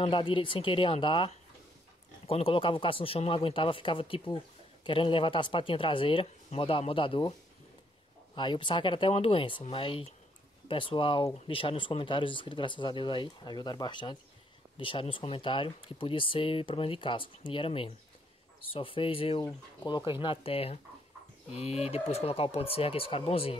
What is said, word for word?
Andar direito sem querer andar. Quando colocava o caço no chão não aguentava, ficava tipo querendo levantar as patinhas traseiras, moda, modador. Aí eu pensava que era até uma doença, mas o pessoal deixaram nos comentários, inscritos, graças a Deus aí, ajudaram bastante. Deixaram nos comentários que podia ser problema de casco, e era mesmo. Só fez eu colocar isso na terra e depois colocar o pó de serra, que esse cara bonzinho.